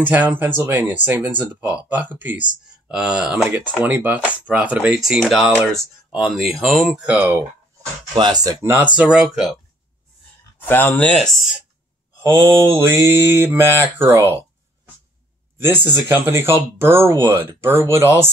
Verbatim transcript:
Town, Pennsylvania, Saint Vincent de Paul, buck a piece. Uh, I'm going to get twenty bucks, profit of eighteen dollars on the Homeco plastic, not Sirocco. Found this. Holy mackerel. This is a company called Burwood. Burwood also